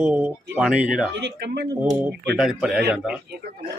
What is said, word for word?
ਉਹ ਪਾਣੀ ਜਿਹੜਾ ਉਹ ਪਿੰਡਾਂ 'ਚ ਭਰਿਆ ਜਾਂਦਾ।